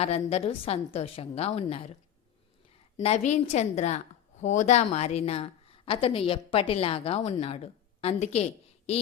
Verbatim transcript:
వారందరూ సంతోషంగా ఉన్నారు. నవీన్ చంద్ర హోదా మారినా అతను ఎప్పటిలాగా ఉన్నాడు. అందుకే